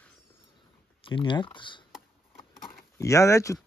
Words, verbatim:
¿Tiene hartos? Y ya de hecho